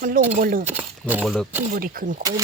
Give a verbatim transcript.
มันลงบ่ลึกลงบ่ลึกมันบ่ได้ขึ้นค่อย